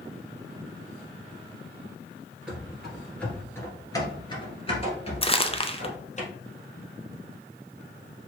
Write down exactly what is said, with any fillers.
(no speech)